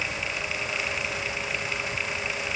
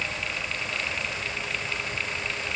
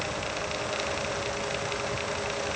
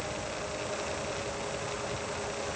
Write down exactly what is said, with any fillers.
(no speech)